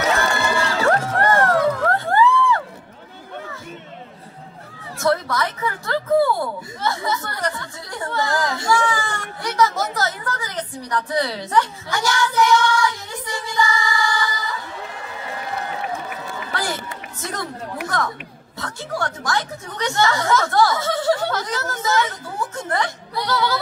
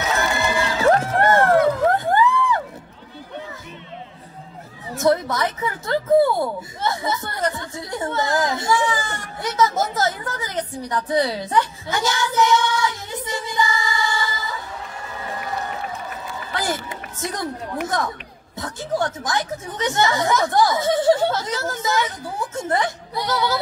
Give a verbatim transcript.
저희 마이크를 뚫고 목소리가 지금 들리는데 일단 먼저 인사드리겠습니다. 둘, 셋! 안녕하세요, 유니스입니다. 아니 지금 뭔가 바뀐 것 같아. 마이크 들고 계시지 않는 거죠? 바뀌었는데? 목소리가 너무 큰데? 뭐가 뭐가